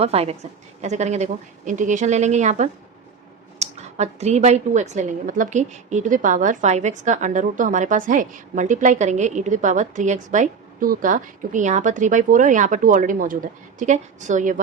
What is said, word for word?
और five x है। कैसे करेंगे देखो, इंटीग्रेशन ले लेंगे यहाँ पर और थ्री बाई टू एक्स ले लेंगे, मतलब कि ई to the power five x का अंडर रूट तो हमारे पास है, मल्टीप्लाई करेंगे ई to the power three x by two का, क्योंकि यहाँ पर थ्री बाई फोर है और यहाँ पर टू ऑलरेडी मौजूद है। ठीक है, सो ये